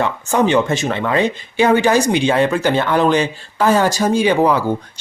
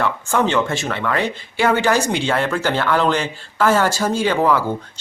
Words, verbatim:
စောင့်မျှော်ဖတ်ရှုနိုင်ပါတယ်။ A R Times Media ရဲ့ပရိသတ်များအားလုံးလည်းတာယာချမ်းမြေ့တဲ့ဘဝကို